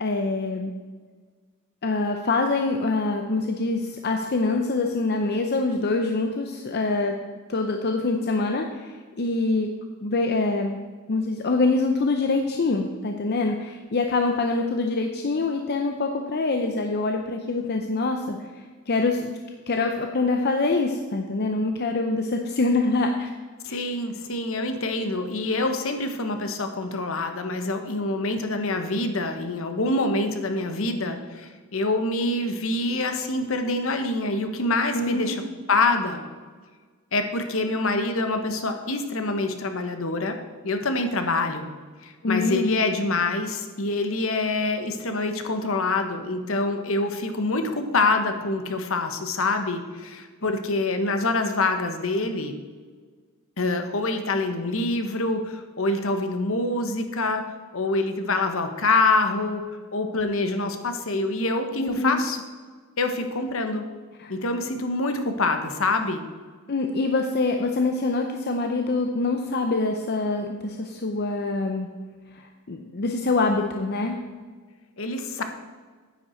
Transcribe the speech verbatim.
Eh, hã, fazem, hã, como se diz, as finanças, assim, na mesa, os dois juntos, eh, todo todo fim de semana e ve eh, como se diz, organizam tudo direitinho, tá entendendo? E acabam pagando tudo direitinho e tendo um pouco pra eles. Aí eu olho pra aquilo e penso: "Nossa, quero s quero a aprender a fazer isso", tá entendendo? Não quero decepcionar. Sim, sim, eu entendo. E eu sempre fui uma pessoa controlada, mas eu em um momento da minha vida, em algum momento da minha vida, eu me vi, assim, perdendo a linha. E o que mais me deixa culpada é porque meu marido é uma pessoa extremamente trabalhadora, eu também trabalho, mas ele Hum. é demais e ele é extremamente controlado, então eu fico muito culpada com o que eu faço, sabe? Porque nas horas vagas dele, hã, ou ele tá lendo um livro, ou ele tá ouvindo música, ou ele vai lavar o carro, ou planeja o nosso passeio. E eu, o que que eu Hum. faço? Eu fico comprando. Então eu me sinto muito culpada, sabe? Hum, e você você mencionou que seu marido não sabe dessa dessa sua desse seu hábito, né? Ele sa